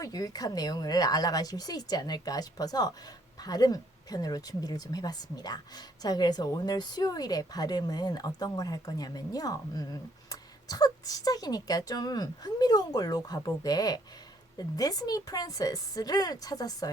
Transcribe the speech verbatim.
유익한 내용을 알아가실 수 있지 않을까 싶어서 발음 편으로 준비를 좀 해봤습니다. 자, 그래서 오늘 수요일에 발음은 어떤 걸 할 거냐면요. 음, 첫 시작이니까 좀 흥미로운 걸로 가보게 디즈니 프린세스를 찾았어요.